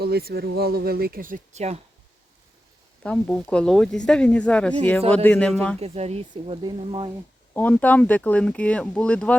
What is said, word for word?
Колись вирувало велике життя. Там був колодязь, да він і зараз він є, зараз води є, нема. Тільки заріс і води немає. Он там, де клинки, були два